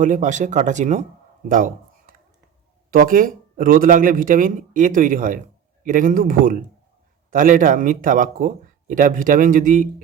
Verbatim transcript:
হলে পাশে কাটা চিহ্ন দাও। ত্বকে রোদ লাগলে ভিটামিন এ তৈরি হয়, এটা কিন্তু ভুল, তাহলে এটা মিথ্যা বাক্য। এটা ভিটামিন যদি